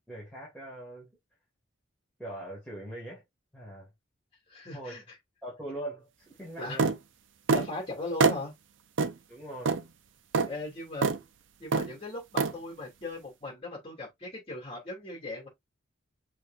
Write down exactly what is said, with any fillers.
người khác ờ, kiểu là chửi mình ấy, à, thôi tao thua luôn, cái mạng luôn. Là phá trận đó luôn hả? Đúng rồi. Ê, nhưng mà nhưng mà những cái lúc mà tôi mà chơi một mình đó mà tôi gặp cái cái trường hợp giống như dạng mà